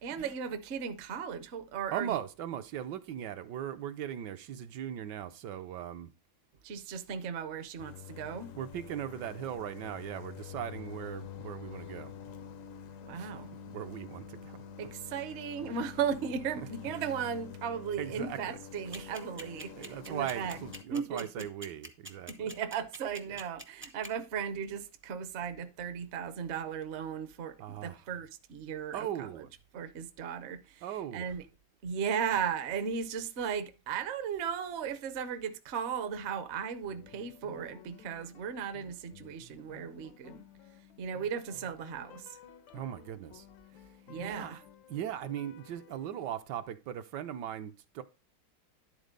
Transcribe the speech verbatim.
And that you have a kid in college. Or, almost, or... almost. Yeah, looking at it, we're we're getting there. She's a junior now, so... Um, she's just thinking about where she wants to go? We're peeking over that hill right now, yeah. We're deciding where, where we want to go. Wow. Where we want to go. Exciting. Well, you're you're the one probably exactly. investing heavily. That's in why I, that's why I say we. Exactly. Yes, I know. I have a friend who just co-signed a thirty thousand dollars loan for uh, the first year oh. of college for his daughter. Oh. And yeah, and he's just like, I don't know if this ever gets called how I would pay for it, because we're not in a situation where we could, you know, we'd have to sell the house. Oh my goodness. Yeah. Yeah, I mean, just a little off topic, but a friend of mine st-